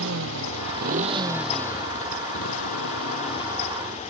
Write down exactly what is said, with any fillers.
(no speech)